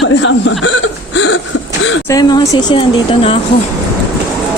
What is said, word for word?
Wala ma. Kaya mga sisi, nandito na ako.